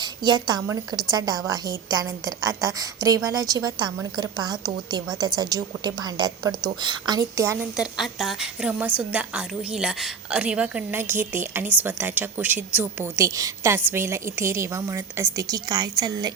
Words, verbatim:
या ताम्हणकरचा डाव आहे. त्यानंतर आता रेवाला जेव्हा ताम्हणकर पाहतो तेव्हा त्याचा जीव कुठे भांड्यात पडतो आणि त्यानंतर आता रमासुद्धा आरोहीला रेवाकडनं घेते आणि स्वतःच्या कुशीत झोपवते. त्याच वेळेला इथे रेवा म्हणत असते की काय चाललंय